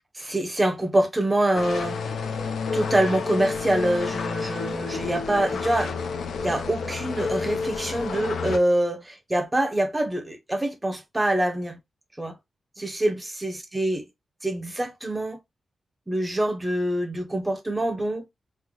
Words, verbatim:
C'est c'est un comportement, heu, totalement commercial, heu, je je je il y a pas tu vois? Il y a aucune réflexion de, heu, il y a pas il y a pas de en fait, ils pensent pas à l'avenir, tu vois? C'est c'est b c'est c'est c'est exactement le genre de de comportement dont